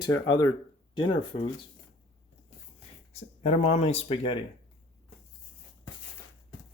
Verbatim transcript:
to other dinner foods. Edamame spaghetti.